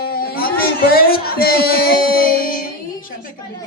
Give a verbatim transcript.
Happy birthday!